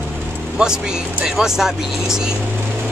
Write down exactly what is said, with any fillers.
Must be, it must not be easy